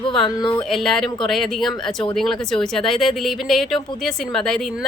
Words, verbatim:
വന്നു എല്ലാവരും കുറേയധികം ചോദ്യങ്ങളൊക്കെ ചോദിച്ചു. അതായത് ദിലീപിൻ്റെ ഏറ്റവും പുതിയ സിനിമ, അതായത് ഇന്ന്